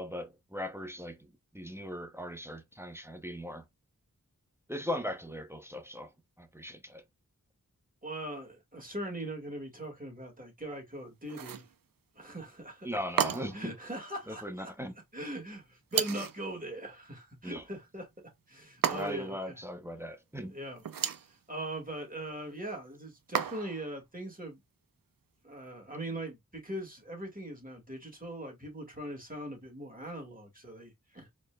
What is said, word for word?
but rappers like these newer artists are kind of trying to be more. It's going back to lyrical stuff, so I appreciate that. Well, I'm certainly not going to be talking about that guy called Diddy. No, no, definitely not. Better not go there. No. I'm not even allowed to talk about that. Yeah. Uh, but uh, yeah, it's definitely uh, things are. Uh, I mean, like, because everything is now digital, like people are trying to sound a bit more analog, so they